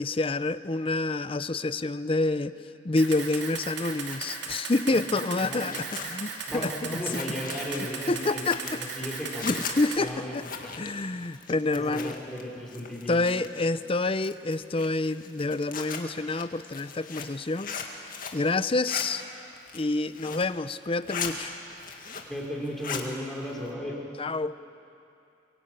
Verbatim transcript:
iniciar una asociación de videogamers anónimos. Vamos a, vamos a llegar en el siguiente capítulo. Bueno, hermano, estoy, estoy, estoy de verdad muy emocionado por tener esta conversación. Gracias y nos vemos. Cuídate mucho. Cuídate mucho, un abrazo. Chao.